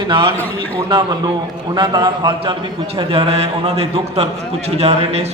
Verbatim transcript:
ਨਾਲ ਹੀ ਉਹਨਾਂ ਵੱਲੋਂ ਉਹਨਾਂ ਦਾ ਹਾਲ ਚਾਲ ਵੀ ਪੁੱਛਿਆ ਜਾ ਰਿਹਾ ਹੈ, ਉਹਨਾਂ ਦੇ ਦੁੱਖ ਦਰਦ ਪੁੱਛੇ ਜਾ ਰਹੇ ਨੇ।